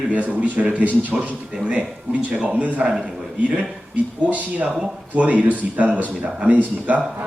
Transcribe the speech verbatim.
위해서 우리 죄를 대신 지어주셨기 때문에 우린 죄가 없는 사람이 된 거예요. 이를 믿고 시인하고 구원에 이를 수 있다는 것입니다. 아멘이십니까?